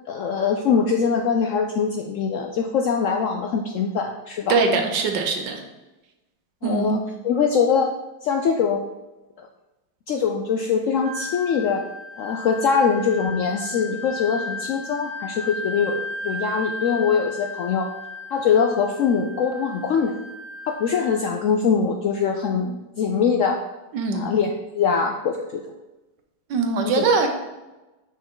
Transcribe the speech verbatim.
呃，父母之间的关系还是挺紧密的，就互相来往的很频繁，是吧？对的，是的，是的。呃，嗯。你会觉得像这种呃，这种就是非常亲密的，呃，和家人这种联系，你会觉得很轻松，还是会觉得有有压力？因为我有一些朋友，他觉得和父母沟通很困难，他不是很想跟父母就是很紧密的，啊，嗯。联系啊，或者这种。嗯，我觉得